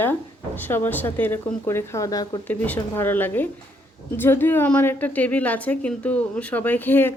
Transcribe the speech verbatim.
সবার সাথে এরকম করে খাওয়া দাওয়া করতে ভীষণ ভালো লাগে। যদিও আমার একটা টেবিল আছে, কিন্তু সবাইকে